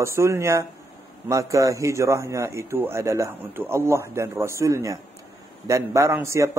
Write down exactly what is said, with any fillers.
Rasulnya, maka hijrahnya itu adalah untuk Allah dan Rasulnya. Dan barang siapa